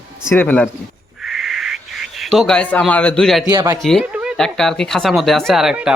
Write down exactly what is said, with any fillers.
ছিঁড়ে ফেলে আর কি। তো গাইস আমার দুইটা টিয়া পাখি, একটা আর কি খাঁচার মধ্যে আছে আর একটা